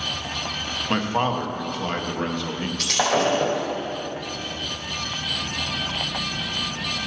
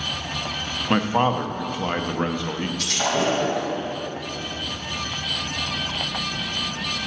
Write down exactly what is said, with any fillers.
My father, replied Lorenzo each.